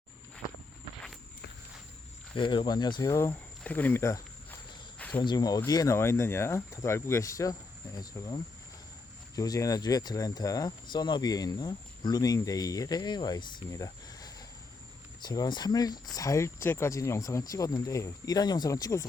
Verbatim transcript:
네, 여러분 안녕하세요. 태근입니다. 저는 지금 어디에 나와 있느냐 다들 알고 계시죠? 네, 지금 조지애나주 애틀랜타 서너비에 있는 블루밍데이에 와 있습니다. 제가 한 삼 일, 사 일째까지는 영상을 찍었는데 일한 영상을 찍을 수